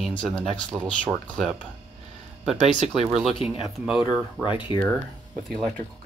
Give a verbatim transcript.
in the next little short clip. But basically we're looking at the motor right here with the electrical